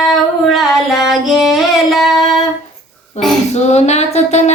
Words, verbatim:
आवळाला गेला. बसू नाचत